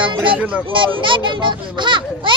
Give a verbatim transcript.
Brilho na cor.